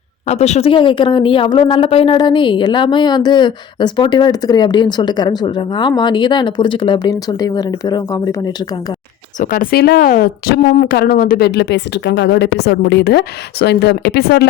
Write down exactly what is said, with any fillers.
அப்போ ஸ்ருதிகா கேட்குறாங்க, நீ அவ்வளோ நல்ல பையனாடா, நீ எல்லாமே வந்து ஸ்போர்ட்டிவாக எடுத்துக்கிறியா அப்படின்னு சொல்லிட்டு கரண் சொல்கிறாங்க. ஆமாம், நீ தான் என்னை புரிஞ்சுக்கல அப்படின்னு சொல்லிட்டு இவங்க ரெண்டு பேரும் காமெடி பண்ணிட்டு இருக்காங்க. ஸோ கடைசியில் சும்மும் கரணும் வந்து பெட்டில் பேசிகிட்டு இருக்காங்க. அதோட எபிசோட் முடியுது. ஸோ இந்த எபிசோடில்